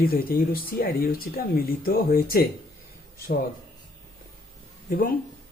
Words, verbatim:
মিলিত হয়েছে, এই রশ্মি আর এই রশ্মিটা মিলিত হয়েছে সদ এবং